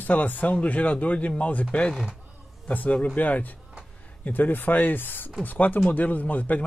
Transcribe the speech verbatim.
instalação do gerador de mousepad da C W B Art. Então ele faz os quatro modelos de mousepad